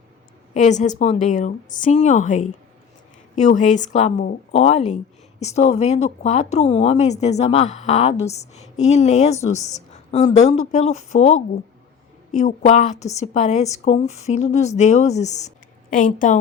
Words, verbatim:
Eles responderam: sim, ó rei. E o rei exclamou: olhem, estou vendo quatro homens desamarrados e ilesos, andando pelo fogo, e o quarto se parece com um filho dos deuses. Então